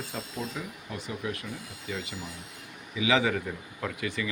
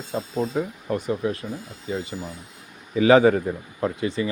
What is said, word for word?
Support house of ഫാഷന് അത്യാവശ്യമാണ് എല്ലാ തരത്തിലും. പർച്ചേസിങ്